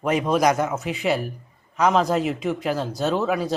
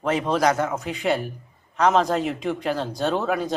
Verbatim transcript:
वैभव दादा ऑफिशियल हा माझा यूट्यूब चॅनल जरूर आणि